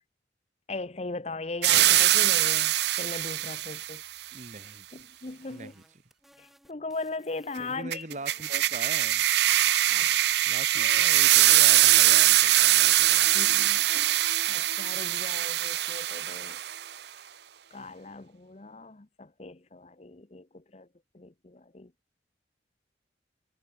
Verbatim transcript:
ए सही बताओ, ये आंसर है कि नहीं है? फिर मैं दूसरा सोचूं। नहीं नहीं जी, तुमको बोलना चाहिए था हाँ। एक लास्ट मौका है, लास्ट मौका है, थोड़ी याद है आंसर का। अच्छा रुक जाओ, सोचने तो दो। काला घोड़ा सफेद सवारी, एक उतरा दूसरे की बारी।